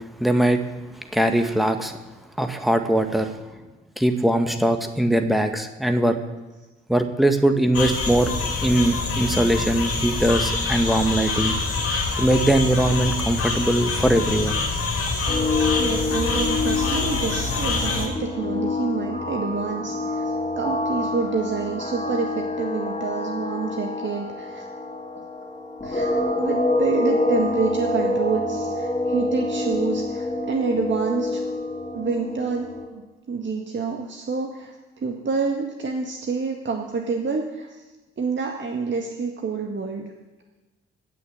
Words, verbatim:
They might carry flasks of hot water, keep warm stocks in their bags, and work. Workplace would invest more in insulation, heaters, and warm lighting to make the environment comfortable for everyone. Yes, and personal this is how technology might advance. Companies would design super effective winters, warm jacket with built-in temperature controls, heated shoes, and advanced winter gear so people can stay comfortable in the endlessly cold world.